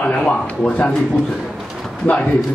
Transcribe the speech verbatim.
互联网我相信不止，那可以是。